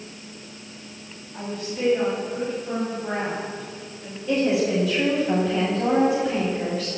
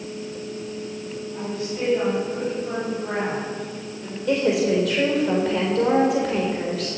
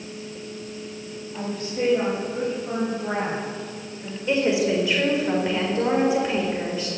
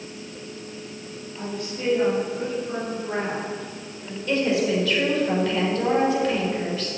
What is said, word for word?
I will stay on good firm ground. It has been true from Pandora to Pankhurst.